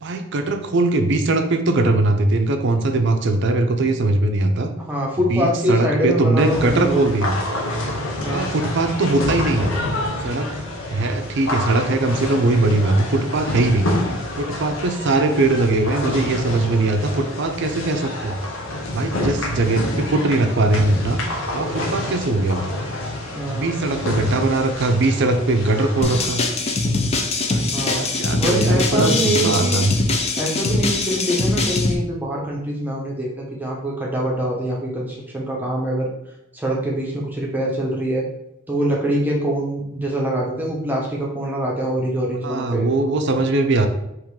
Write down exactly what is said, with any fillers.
भाई गटर खोल के बीच सड़क पे एक तो गटर बना देते हैं, इनका कौन सा दिमाग चलता है, मेरे को तो ये समझ में नहीं आता। हाँ, बीच फुटपाथ की सड़क साइड पे में बना तुमने हुआ है। गटर खोल दिया। फुटपाथ तो होता ही नहीं है। सड़क है, ठीक है, सड़क है कम से कम, वही बड़ी बात है। फुटपाथ है ही नहीं। फुटपाथ पे सारे पेड़ लगे हुए हैं, मुझे ये समझ में नहीं आता फुटपाथ कैसे कह सकते हैं भाई, जिस जगह पे फुट नहीं रख पा रहे हैं अपना, वो फुटपाथ कैसे हो गया? बीच सड़क पे गड्ढा बना रखा, बीच सड़क पे गटर खोल रखा। क्या और करें यार, ऐसा बड़ा भी नहीं गुस्सा आता है। ऐसा भी नहीं कहीं देखा ना, कहीं कहीं पे बाहर कंट्रीज में आपने देखा कि जहाँ कोई खड्डा वड्डा होता है या कोई कंस्ट्रक्शन का काम है, अगर सड़क के बीच में कुछ रिपेयर चल रही है, तो वो लकड़ी के कोन जैसा लगा देते हैं, वो प्लास्टिक का कोन लगाते हैं, ऑरेंज ऑरेंज वहाँ हाँ, पे। वो वो समझ में भी आता